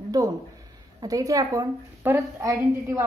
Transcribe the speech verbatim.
दोन. आता इथे आपण परत आयडेंटिटी